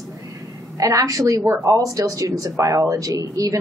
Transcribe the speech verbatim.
And actually, we're all still students of biology, even